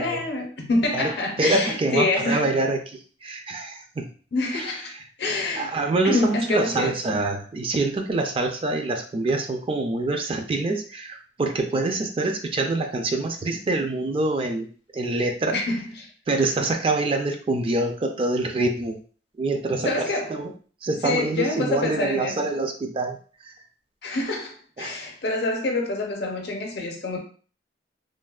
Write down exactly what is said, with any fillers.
Espérate que Sí, voy a poner a exacto. bailar aquí. A mí me gusta Es mucho que la sí es. salsa y siento que la salsa y las cumbias son como muy versátiles porque puedes estar escuchando la canción más triste del mundo en, en letra, pero estás acá bailando el cumbión con todo el ritmo, mientras acá ¿Sabes se está, qué? se está Sí, muriendo yo me puse a Simón en pensar el en lazo eso. del hospital. Pero ¿sabes qué? Me puse a pensar mucho en eso y es como